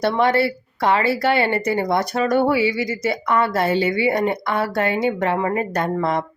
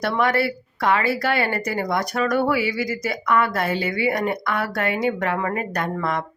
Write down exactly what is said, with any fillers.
તમારે કાળી ગાય અને તેને વાછરડો હોય એવી રીતે આ ગાય લેવી અને આ ગાયને બ્રાહ્મણને દાનમાં આપવી.